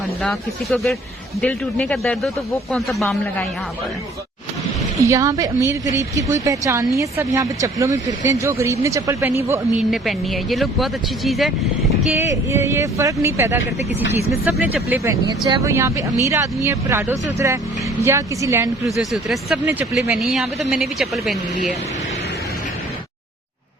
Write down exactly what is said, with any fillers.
अल्लाह, किसी को अगर दिल टूटने का दर्द हो तो वो कौन सा बाम लगाए यहाँ पर। यहाँ पे अमीर गरीब की कोई पहचान नहीं है, सब यहाँ पे चप्पलों में फिरते हैं। जो गरीब ने चप्पल पहनी वो अमीर ने पहनी है। ये लोग बहुत अच्छी चीज है कि ये, ये फर्क नहीं पैदा करते किसी चीज में, सब ने चप्पलें पहनी है। चाहे वो यहाँ पे अमीर आदमी है, प्राडो से उतरा है या किसी लैंड क्रूजर से उतरा है, सब ने चप्पलें पहनी है। यहाँ पे तो मैंने भी चप्पल पहनी हुई है।